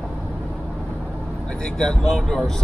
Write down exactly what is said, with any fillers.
I think that loan to our